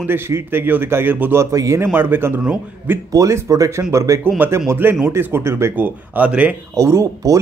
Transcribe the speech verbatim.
ಮುಂದೆ ಶೀಟ್ ತೆಗೆಯೋದಕ್ಕಾಗಿರ್ಬೋದು ಅಥವಾ ಏನೇ ಮಾಡಬೇಕಂದ್ರೂ ವಿತ್ ಪೊಲೀಸ್ ಪ್ರೊಟೆಕ್ಷನ್ ಬರಬೇಕು ಮತ್ತೆ ಮೊದಲೇ ನೋಟಿಸ್ ಕೊಟ್ಟಿರಬೇಕು. ಆದರೆ ಅವರು